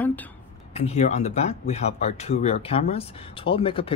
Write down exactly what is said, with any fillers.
And here on the back we have our two rear cameras, twelve megapixels